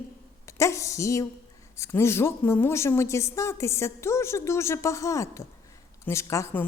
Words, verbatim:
птахів. З книжок ми можемо дізнатися дуже-дуже багато. В книжках ми